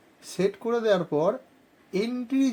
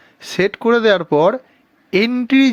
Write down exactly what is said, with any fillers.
set করে দেওয়ার পর এন্ট্রি